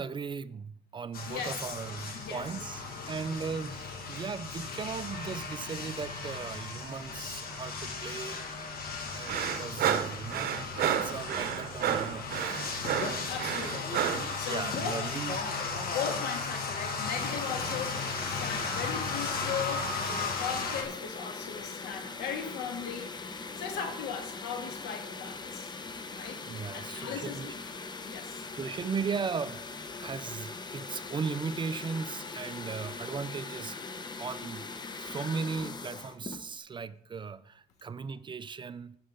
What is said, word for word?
agree on both of our Yes, points. yes. And uh, yeah, we cannot just disagree that uh, humans are to play uh, because uh, you know pets are like that. Um, yeah, Absolutely. So Yeah, both really. both points are correct. Negative also stand very peaceful, and positive is also stand very firmly. So it's up to us how we strike the balance, right? Yeah, And balance social is key. Yes. social media has its own limitations and uh, advantages on so many platforms like uh, communication